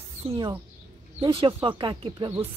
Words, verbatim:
Assim, ó. Deixa eu focar aqui pra você.